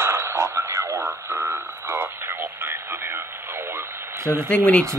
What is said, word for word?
So the thing we need to